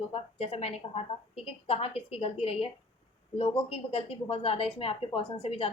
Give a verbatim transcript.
का, जैसा मैंने कहा था, ठीक है, कहाँ किसकी गलती रही है। लोगों की गलती बहुत ज़्यादा है इसमें, आपके पर्सन से भी ज़्यादा